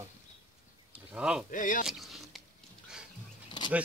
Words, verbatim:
Brouw. Ja, ja.